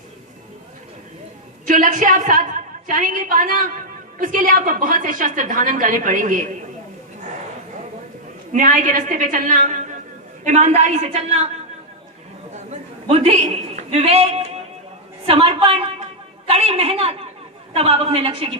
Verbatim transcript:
जो लक्ष्य आप साथ चाहेंगे पाना, उसके लिए आपको बहुत से शस्त्र धारण करने पड़ेंगे। न्याय के रास्ते पे चलना, ईमानदारी से चलना, बुद्धि, विवेक, समर्पण, कड़ी मेहनत, तब आप अपने लक्ष्य की